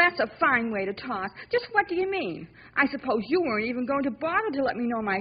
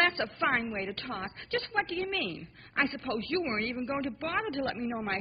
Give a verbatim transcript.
That's a fine way to talk. Just what do you mean? I suppose you weren't even going to bother to let me know my